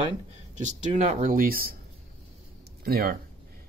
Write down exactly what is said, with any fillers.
Just do not release. They are